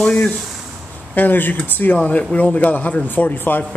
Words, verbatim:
And as you can see on it, we only got one hundred forty-five